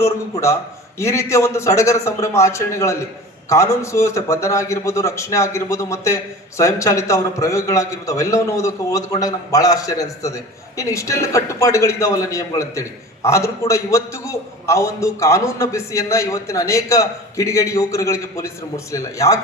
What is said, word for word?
ಕೂಡ ಈ ರೀತಿಯ ಒಂದು ಸಡಗರ ಸಂಭ್ರಮ ಆಚರಣೆಗಳಲ್ಲಿ ಕಾನೂನು ಸುವ್ಯವಸ್ಥೆ ಬಂಧನ ಆಗಿರ್ಬೋದು, ರಕ್ಷಣೆ ಆಗಿರ್ಬೋದು, ಮತ್ತೆ ಸ್ವಯಂ ಚಾಲಿತ ಅವರ ಪ್ರಯೋಗಗಳಾಗಿರ್ಬೋದು, ಅವೆಲ್ಲವನ್ನು ಓದಕ್ಕೆ ಓದ್ಕೊಂಡಾಗ ನಮ್ಗೆ ಬಹಳ ಆಶ್ಚರ್ಯ ಅನಿಸ್ತದೆ. ಇನ್ನು ಇಷ್ಟೆಲ್ಲ ಕಟ್ಟುಪಾಡುಗಳಿದಾವಲ್ಲ ನಿಯಮಗಳಂತೇಳಿ, ಆದ್ರೂ ಕೂಡ ಇವತ್ತಿಗೂ ಆ ಒಂದು ಕಾನೂನಿನ ಬಿಸಿಯನ್ನ ಇವತ್ತಿನ ಅನೇಕ ಕಿಡಿಗೇಡಿ ಯುವಕರುಗಳಿಗೆ ಪೊಲೀಸರು ಮುಡಿಸ್ಲಿಲ್ಲ. ಯಾಕೆ